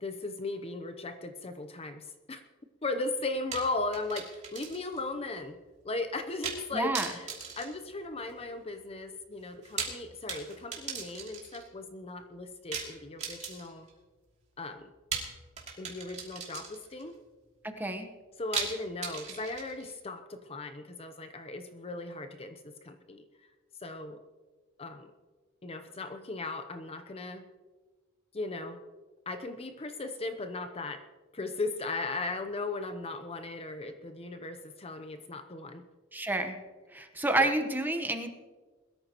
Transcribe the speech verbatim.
this is me being rejected several times for the same role. And I'm like, leave me alone then. Like, I'm just like, yeah. I'm just trying to mind my own business. You know, the company, sorry, the company name and stuff was not listed in the original, um, in the original job listing. Okay. So I didn't know, because I had already stopped applying because I was like, all right, it's really hard to get into this company. So, um, you know, if it's not working out, I'm not gonna, you know, I can be persistent, but not that persistent. I, I'll know when I'm not wanted, or if the universe is telling me it's not the one. Sure. So are you doing any